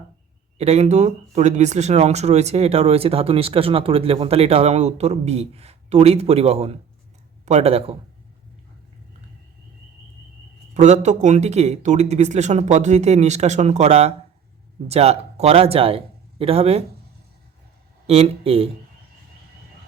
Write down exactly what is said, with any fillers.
এটা কিন্তু তড়িৎ বিশ্লেষণের অংশ রয়েছে, এটাও রয়েছে ধাতু নিষ্কাশন আর তড়িৎ লেপন, তাহলে এটা হবে আমাদের উত্তর বি, তড়িৎ পরিবহন। পরেরটা দেখো, প্রদত্ত কোনটিকে তড়িৎ বিশ্লেষণ পদ্ধতিতে নিষ্কাশন করা যা করা যায়, এটা হবে এন এ।